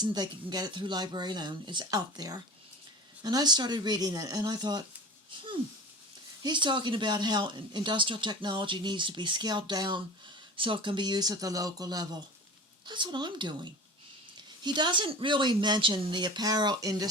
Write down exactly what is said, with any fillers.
and they can get it through Library Loan. It's out there. And I started reading it, and I thought, hmm, he's talking about how industrial technology needs to be scaled down so it can be used at the local level. That's what I'm doing. He doesn't really mention the apparel industry